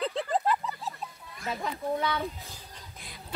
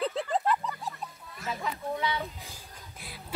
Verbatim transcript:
Daghang kulang.